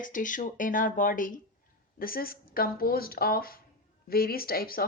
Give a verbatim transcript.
tissue in our body. This is composed of various types of